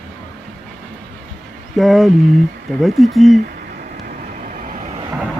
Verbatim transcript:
Salut, ça va Tiki?